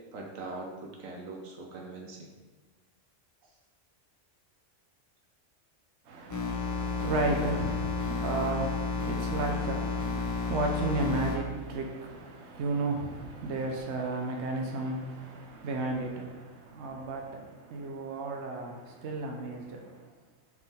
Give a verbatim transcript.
but the output can look so convincing. Right. Uh, it's like uh, watching a magic trick. You know, there's a mechanism behind it, uh, but you are uh, still amazed.